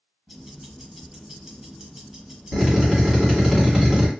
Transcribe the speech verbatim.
(no speech)